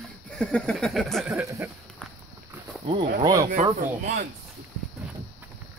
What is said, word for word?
Ooh, royal purple.